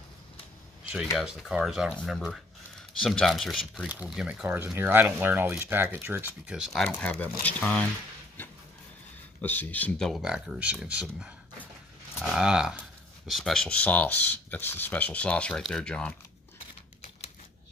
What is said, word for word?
show you guys the cards. I don't remember. Sometimes there's some pretty cool gimmick cards in here. I don't learn all these packet tricks because I don't have that much time. Let's see, some double backers and some, ah, the special sauce. That's the special sauce right there, John.